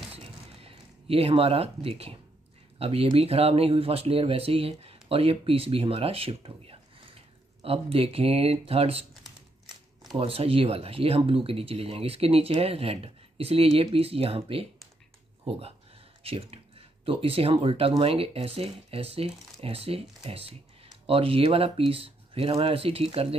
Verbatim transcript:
ये हमारा देखें, अब ये भी ख़राब नहीं हुई, फर्स्ट लेयर वैसे ही है और ये पीस भी हमारा शिफ्ट हो गया। अब देखें थर्ड कौन सा, ये वाला, ये हम ब्लू के नीचे ले जाएंगे, इसके नीचे है रेड, इसलिए ये पीस यहाँ पे होगा शिफ्ट। तो इसे हम उल्टा घुमाएंगे, ऐसे ऐसे ऐसे ऐसे, और ये वाला पीस फिर हम ऐसे ही ठीक कर दें।